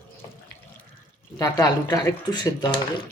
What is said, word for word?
Data আলুটা আরেকটু সেদ্ধ হবে।